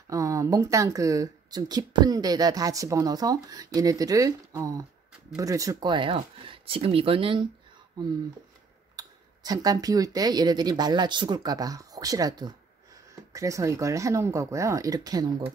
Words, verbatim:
어, 몽땅 그 좀 깊은 데다 다 집어넣어서 얘네들을 어, 물을 줄 거예요. 지금 이거는 음, 잠깐 비울 때 얘네들이 말라 죽을까봐 혹시라도 그래서 이걸 해 놓은 거고요. 이렇게 해 놓은 거고